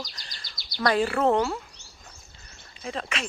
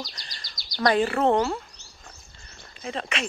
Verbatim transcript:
my room. I don't, okay,